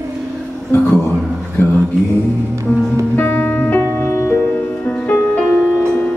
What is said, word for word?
הכל כרגיל